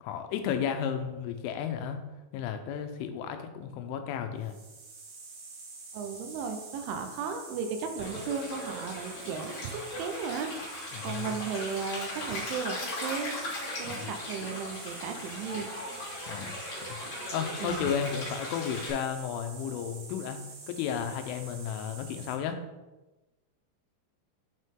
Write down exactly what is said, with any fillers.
họ ít thời gian hơn người trẻ nữa, nên là cái hiệu quả chắc cũng không quá cao chị ơi. Ừ đúng rồi, nó họ khó vì cái chất lượng xương của họ lại giảm kém rồi á. Còn mình thì chất lượng xương là xương sạch thì mình sẽ cải thiện nhiều. Ờ, thôi chiều em cũng phải có việc ra ngoài mua đồ chút đã. Có chi là hai chị em mình nói chuyện sau nhé.